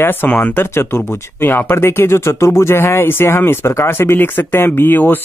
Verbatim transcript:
है समांतर चतुर्भुज। तो यहाँ पर देखिए जो चतुर्भुज है इसे हम इस प्रकार से भी लिख सकते हैं बी ओ